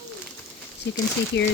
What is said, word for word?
So you can see here